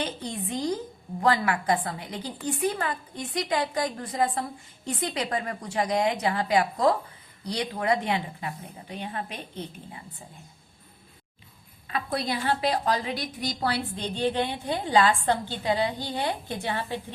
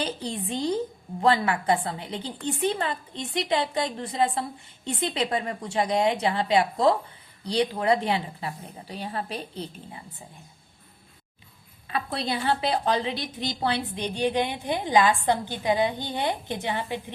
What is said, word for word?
Easy one mark का सम है, लेकिन इसी मार्क इसी टाइप का एक दूसरा सम इसी पेपर में पूछा गया है जहां पे आपको ये थोड़ा ध्यान रखना पड़ेगा। तो यहाँ पे अठारह आंसर है। आपको यहाँ पे ऑलरेडी थ्री पॉइंट्स दे दिए गए थे, लास्ट सम की तरह ही है कि जहाँ पे थ्री